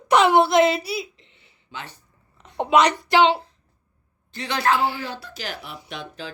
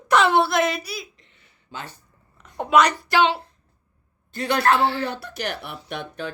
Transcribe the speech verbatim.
다 먹어야지. 맛있. 어, 맛있죠? 지가 다 먹으면 어떡해? 없다, 없다.